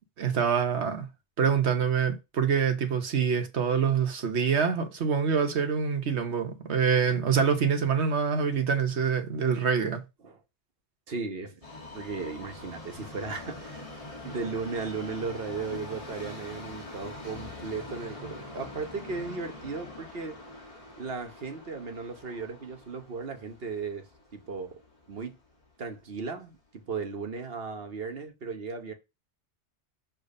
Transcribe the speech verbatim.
Estaba preguntándome, porque tipo, si es todos los días, supongo que va a ser un quilombo. Eh, o sea, los fines de semana no habilitan ese de- del rey, ¿ya? Sí, es- porque imagínate si fuera de lunes a lunes los radios y estaría medio en un caos completo en el juego. Aparte que es divertido porque la gente, al menos los servidores que yo suelo jugar, la gente es tipo muy tranquila, tipo de lunes a viernes, pero llega viernes.